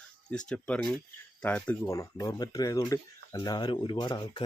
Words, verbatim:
ഈ സ്റ്റെപ്പ് ഇറങ്ങി താഴത്തേക്ക് പോകണം. ഡോർമെറ്ററി ആയതുകൊണ്ട് എല്ലാവരും ഒരുപാട് ആൾക്കാർ